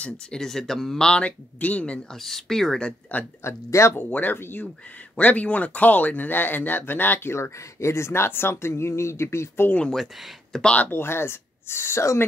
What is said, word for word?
It is a demonic demon, a spirit, a, a, a devil, whatever you whatever you want to call it in that, in that vernacular. It is not something you need to be fooling with. The Bible has so many